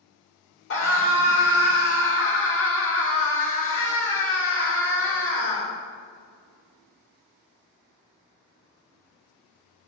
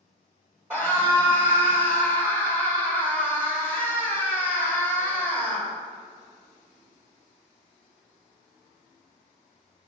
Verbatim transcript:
Ah!